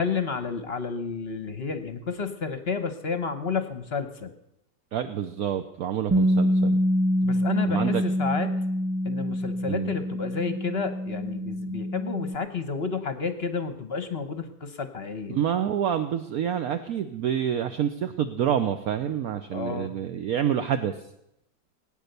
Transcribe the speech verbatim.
بتتكلم على ال... على ال- اللي هي يعني قصص تاريخية، بس هي معمولة في مسلسل. لا بالظبط، معمولة في مسلسل. بس انا بحس وعندك. ساعات ان المسلسلات اللي بتبقى زي كده يعني بيز- بيحبوا ساعات يزودوا حاجات كده ما بتبقاش موجودة في القصة الحقيقية. ما هو بز... يعني اكيد ب... عشان صياغة الدراما، فاهم، عشان اه. يعملوا حدث.